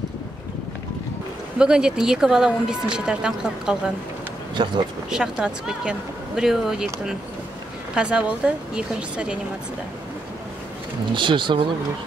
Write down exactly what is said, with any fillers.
Бүгін дейтін екі бала он бесінші этаждан құлап қалған. Шахтаға түсіп кеткен. Шахтаға түсіп кеткен. Біреу дейтін қаза болды, екіншісі реанимацияда. Неше жасар бала бұлар?